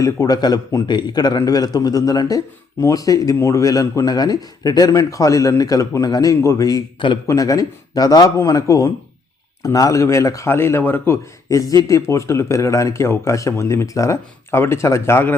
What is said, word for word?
కూడా కలుపుకుంటే ఇక్కడ రెండు వేల తొమ్మిది వందలు అంటే మోస్ట్లీ ఇది మూడు వేలు అనుకున్నా కానీ రిటైర్మెంట్ ఖాళీలన్నీ కలుపుకున్నా కానీ ఇంకో వెయ్యి కలుపుకున్నా కానీ దాదాపు మనకు నాలుగు వేల ఖాళీల వరకు ఎస్జిటి పోస్టులు పెరగడానికి అవకాశం ఉంది మిత్రులారా. కాబట్టి చాలా జాగ్రత్త